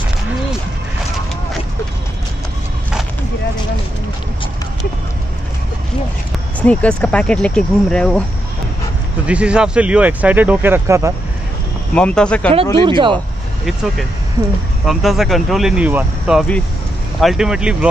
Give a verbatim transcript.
गिरा देगा स्नीकर्स का पैकेट लेके घूम रहे वो। तो जिस हिसाब से लियो एक्साइटेड होके रखा था, ममता से कंट्रोल ही नहीं हुआ। इट्स ओके, ममता से कंट्रोल ही नहीं हुआ। तो अभी अल्टीमेटली